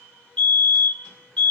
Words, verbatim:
(no speech)